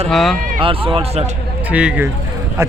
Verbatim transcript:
हाँ आठ सौ अड़सठ। ठीक है।